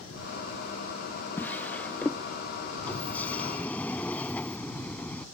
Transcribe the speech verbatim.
(no speech)